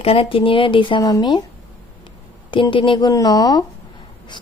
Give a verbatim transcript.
এখানে তিন রে দিছাম আমি তিন তিন গুণ ন